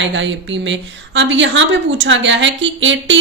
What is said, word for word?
आएगा यूपी में। अब यहाँ पे पूछा गया है कि अस्सी